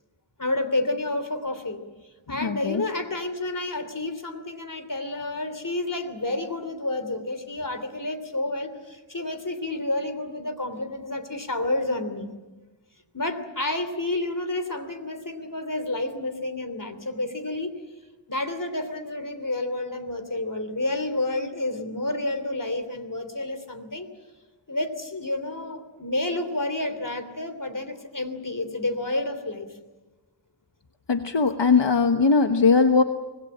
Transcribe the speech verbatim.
I would have taken you out for coffee. And you know, Okay. at times when I achieve something and I tell her, she is like very good with words, okay? She articulates so well. She makes me feel really good with the compliments that she showers on me. But I feel, you know, there is something missing because there's life missing in that. So basically, that is the difference between real world and virtual world. Real world is more real to life, and virtual is something which, you know, may look very attractive, but then it's empty, it's devoid of life. Uh, true, and uh, you know, real world.